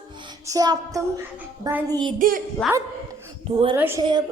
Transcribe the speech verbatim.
Şey yaptım. Ben de yedi lan. Duvara şey yaptım.